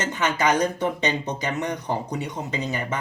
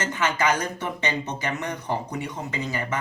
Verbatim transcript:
เส้นทางการเริ่มต้นเป็นโปรแกรมเมอร์ของคุณนิคมเป็นยังไงบ้าง